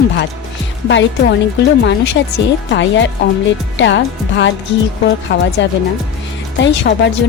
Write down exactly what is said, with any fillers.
ভাত। বাড়িতে অনেকগুলো মানুষ আছে, তাই আর অমলেটটা ভাত ঘি করে খাওয়া যাবে না, তাই সবার জন্য